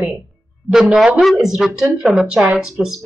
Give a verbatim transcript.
The novel is written from a child's perspective.